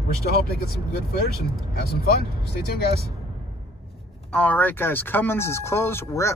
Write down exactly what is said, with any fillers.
we're still hoping to get some good footage and have some fun. Stay tuned, guys. All right, guys, Cummins is closed. We're at